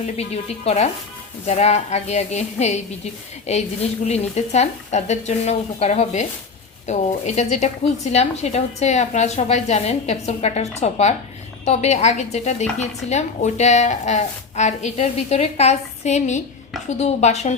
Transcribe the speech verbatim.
ভিডিওটি করা যারা আগে আগে এই ভিডিও এই জিনিসগুলি নিতে চান তাদের জন্য উপকার হবে। তো এটা যেটা খুলছিলাম সেটা হচ্ছে আপনারা সবাই জানেন ক্যাপসুল কাটার চপার, তবে আগে যেটা দেখিয়েছিলাম ওইটা আর এটার ভিতরে কাজ সেমই, শুধু বাসন